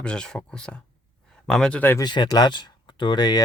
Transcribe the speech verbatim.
brzesz fokusa. Mamy tutaj wyświetlacz, który jest